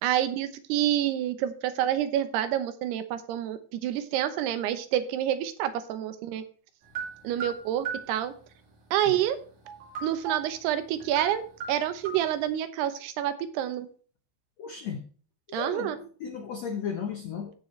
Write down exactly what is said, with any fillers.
Aí nisso que que eu fui pra sala reservada, a moça, né, passou a mão pediu licença, né, mas teve que me revistar, passou a mão assim, né, no meu corpo e tal. Aí, no final da história, o que que era? Era uma fivela da minha calça que estava apitando. Oxi. Aham. E não consegue ver não, isso não?